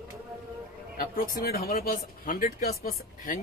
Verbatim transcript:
approximate हमारे पास hundred के आसपास हैंग